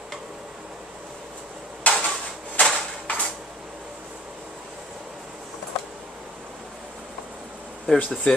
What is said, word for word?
There's the fish.